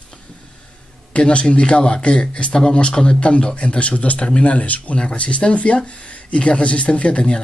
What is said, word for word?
que nos indicaba que estábamos conectando entre sus dos terminales una resistencia y qué resistencia tenía